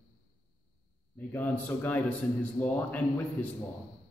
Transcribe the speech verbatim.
May God so guide us in his law and with his law,